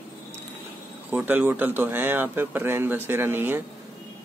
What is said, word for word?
Hotel वोटल तो है यहाँ पे, पर रैन बसेरा नहीं है।